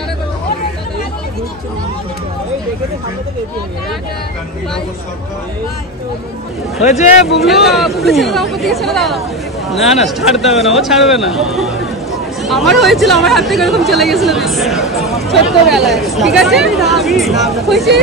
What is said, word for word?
হয়েছে বুবলু না না ছাড়তে হবে না ও ছাড়বে না আমার হয়েছিল আমার হাত থেকে এরকম চলে গেছিল ছোট্টবেলায় ঠিক আছে